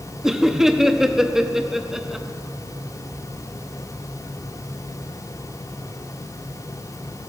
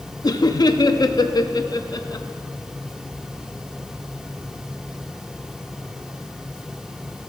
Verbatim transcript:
(no speech)